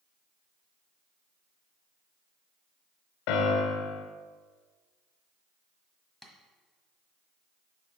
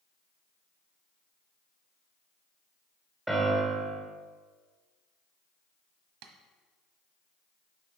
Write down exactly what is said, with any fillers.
(no speech)